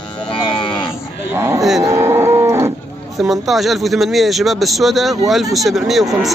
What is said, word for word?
ثمانية عشر ألف وثمانمائة يا شباب بالسوداء و ألف وسبعمائة وخمسين